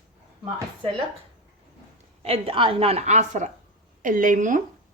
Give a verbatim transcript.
ماء السلق. هنا عصر الليمون